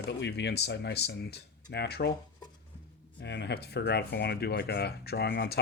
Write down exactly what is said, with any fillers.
but leave the inside nice and natural. And I have to figure out if I want to do like a drawing on top.